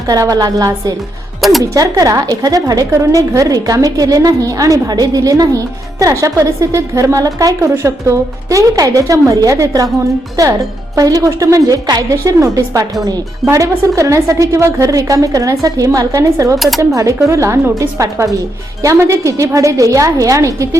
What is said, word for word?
करावा लागला असेल. पण विचार करा, एखाद्या भाडेकरूने घर रिकामे केले नाही आणि भाडे दिले नाही तर अशा परिस्थितीत घरमालक काय करू शकतो, तेही कायद्याच्या मर्यादेत राहून. तर पहिली गोष्ट म्हणजे कायदेशीर नोटीस पाठवणे. भाडे वसूल करण्यासाठी किंवा घर रिकामे करण्यासाठी मालकाने सर्वप्रथम भाडेकरूला नोटीस पाठवावी. यामध्ये किती भाडे देय आहे आणि किती